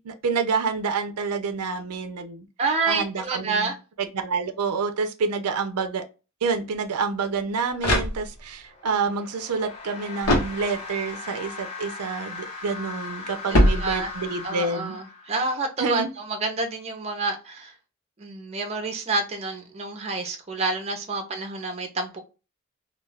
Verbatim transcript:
Na pinaghahandaan talaga namin, Ay, naghahanda kami ng talaga? regalo, oo, tas pinag-aambaga yun, pinag-aambagan namin tas, ah, magsusulat kami ng letter sa isa't isa, di gano'n, kapag 'Di may ba? birthday Oo, din. nakakatuwa 'no, maganda din yung mga, hmm, memories natin nun nung high school lalo na sa mga panahon na may tampok